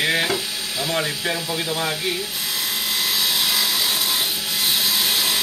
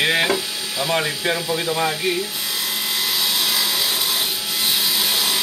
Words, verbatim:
Bien, vamos a limpiar un poquito más aquí.